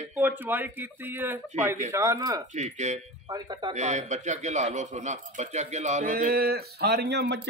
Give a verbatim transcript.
ਇੱਕੋ ਚਵਾਈ ਕੀਤੀ ਹੈ ਭਾਈ ਨਿਸ਼ਾਨ। ਠੀਕ ਹੈ, ਬੱਚਾ ਅੱਗੇ ਲਾ ਲਓ ਸੋਨਾ, ਬੱਚਾ ਅੱਗੇ ਲਾ ਲਓ। ਸਾਰੀਆਂ ਮੱਝਾਂ